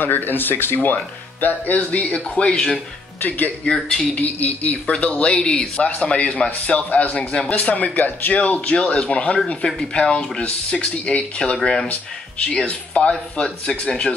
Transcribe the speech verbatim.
hundred sixty-one. That is the equation to get your T D E E for the ladies. Last time I used myself as an example. This time we've got Jill. Jill is one hundred fifty pounds, which is sixty-eight kilograms. She is five foot six inches.